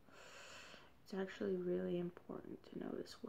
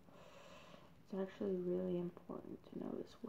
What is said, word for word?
It's actually really important to know this